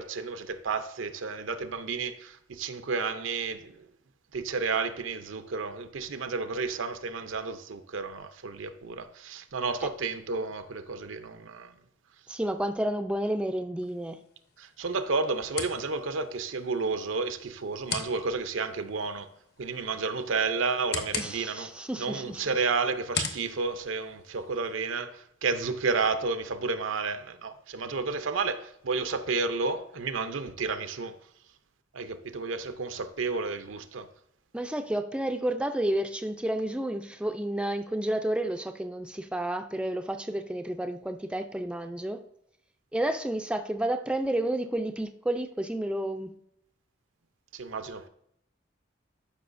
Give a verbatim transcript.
facendo, siete pazzi, cioè date ai bambini di cinque anni dei cereali pieni di zucchero, pensi di mangiare qualcosa di sano, stai mangiando zucchero, no? Follia pura. No, no, sto attento a quelle cose lì, non... Sì, ma quante erano buone le merendine. Sono d'accordo, ma se voglio mangiare qualcosa che sia goloso e schifoso, mangio qualcosa che sia anche buono. Quindi mi mangio la Nutella o la merendina, no? Non un cereale che fa schifo, se è un fiocco d'avena che è zuccherato e mi fa pure male. No, se mangio qualcosa che fa male, voglio saperlo e mi mangio un tiramisù. Hai capito? Voglio essere consapevole del gusto. Ma sai che ho appena ricordato di averci un tiramisù in, fo- in- in congelatore, lo so che non si fa, però lo faccio perché ne preparo in quantità e poi li mangio. E adesso mi sa che vado a prendere uno di quelli piccoli, così me lo... Sì, immagino.